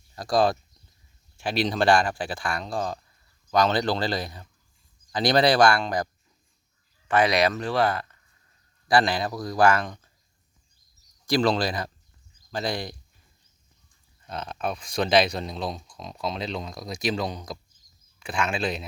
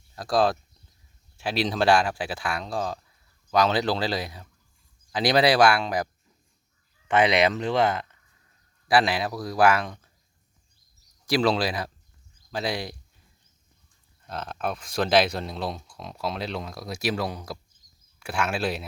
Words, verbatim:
แล้วก็ใช้ดินธรรมดาครับใส่กระถางก็วางเมล็ดลงได้เลยครับอันนี้ไม่ได้วางแบบปลายแหลมหรือว่าด้านไหนนะก็คือวางจิ้มลงเลยนะครับไม่ได้เอาส่วนใดส่วนหนึ่งลงของของเมล็ดลงก็คือจิ้มลงกับกระถางได้เลยนะ